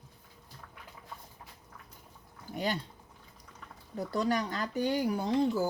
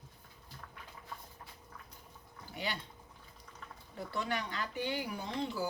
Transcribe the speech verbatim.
Ayan. Luto na ang ating munggo.